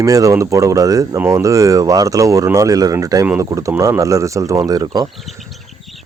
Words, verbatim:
இனிமேல் அதை வந்து போடக்கூடாது. நம்ம வந்து வாரத்தில் ஒரு நாள் இல்லை ரெண்டு டைம் வந்து கொடுத்தோம்னா நல்ல ரிசல்ட் வந்து இருக்கும்.